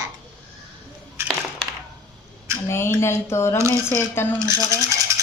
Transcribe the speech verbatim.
અને ઈનલ તો રમે છે તનુન ઘરે.